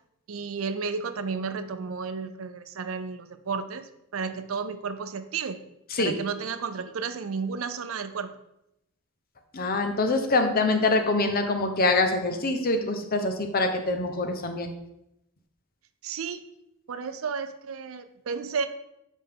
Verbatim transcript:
y el médico también me retomó el regresar a los deportes para que todo mi cuerpo se active, sí. para que no tenga contracturas en ninguna zona del cuerpo. Ah, entonces también te recomienda como que hagas ejercicio y cositas así para que te mejores también. Sí, por eso es que pensé